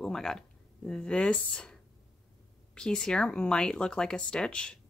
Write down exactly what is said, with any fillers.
oh my God, this piece here might look like a stitch.